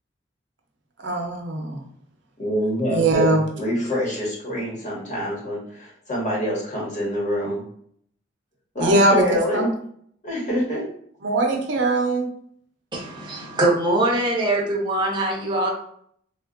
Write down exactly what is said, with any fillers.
Oh, And you have to yeah. refresh your screen sometimes when somebody else comes in the room. Bye, Yeah, because some Carolyn. morning, Carolyn. Good morning, everyone. How you all